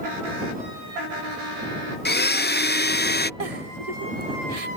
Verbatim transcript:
(no speech)